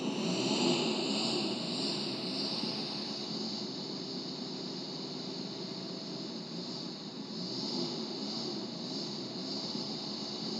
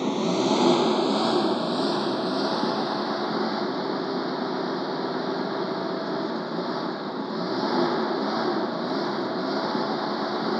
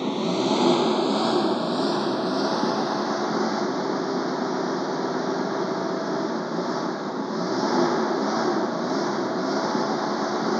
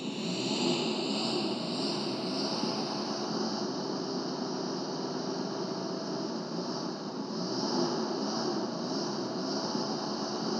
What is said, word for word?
(no speech)